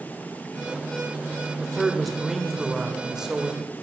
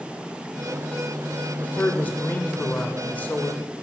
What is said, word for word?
The third was green for left, and so